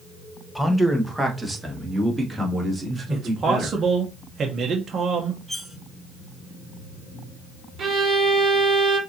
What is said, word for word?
Ponder and practice them, and you will become what is infinitely better. It's possible, admitted Tom.